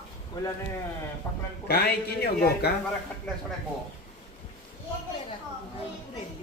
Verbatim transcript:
ઓલાને પકડન કાઈ કિન્યો ગો કા મારા ખાટલા સડે ગો